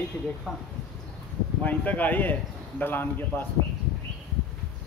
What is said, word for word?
देखा वहीं तक आई है ढलान के पास।